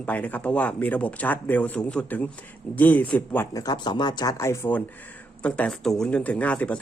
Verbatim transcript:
ไปนะครับเพราะว่ามีระบบชาร์จเร็วสูงสุดถึงยี่สิบวัตต์นะครับสามารถชาร์จ iPhone ตั้งแต่ศูนย์จนถึง ห้าสิบเปอร์เซ็นต์